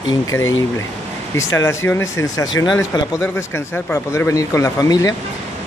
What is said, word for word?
increíble. Instalaciones sensacionales para poder descansar, para poder venir con la familia